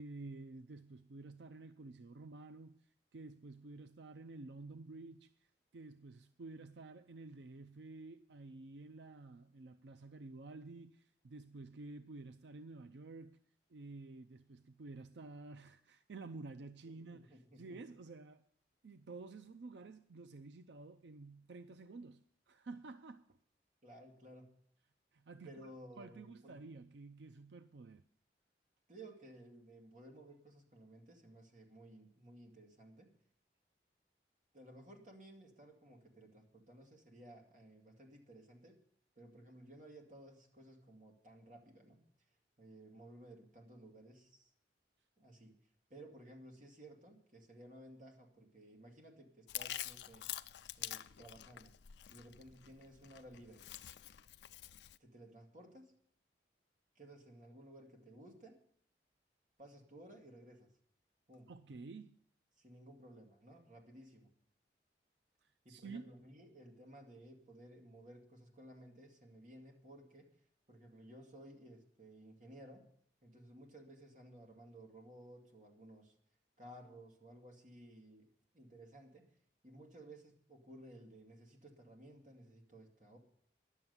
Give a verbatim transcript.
que después pudiera estar en el Coliseo Romano, que después pudiera estar en el London Bridge, que después pudiera estar en el D F, ahí en la, en la Plaza Garibaldi, después que pudiera estar en Nueva York, eh, después que pudiera estar en la muralla china, ¿sí ves? O sea, y todos esos lugares los he visitado en treinta segundos. Claro, claro. ¿A ti cuál, cuál te Pero, bueno, gustaría? ¿Qué, qué superpoder? te digo que el de poder mover cosas con la mente se me hace muy, muy interesante. A lo mejor también estar como que teletransportándose sería eh, bastante interesante, pero por ejemplo yo no haría todas esas cosas como tan rápido, ¿no? Eh, moverme de tantos lugares así. Pero por ejemplo sí es cierto que sería una ventaja porque imagínate que estás, no sé, eh, trabajando y de repente tienes una hora libre, te teletransportas, quedas en algún lugar que te guste, pasas tu hora y regresas. ¡Pum! Ok, Sin ningún problema, ¿no? Rapidísimo. Y por ejemplo, a sí, mí el tema de poder mover cosas con la mente se me viene porque, por ejemplo, yo soy este, ingeniero, entonces muchas veces ando armando robots o algunos carros o algo así interesante, y muchas veces ocurre el de necesito esta herramienta, necesito esta otra